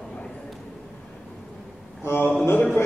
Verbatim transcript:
Uh, another question.